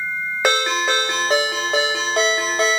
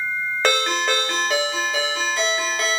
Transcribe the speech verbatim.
(no speech)